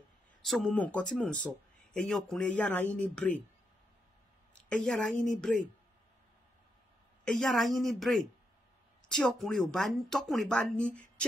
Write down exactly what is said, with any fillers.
so mo mọ nǹkan tí mò ń sọ ẹ̀yin ọkùnrin ẹ yára yín ní brain ẹ yára yín ní brain ẹ yára yín ní brain tí ọkùnrin ò bá tọkùnrin bá ní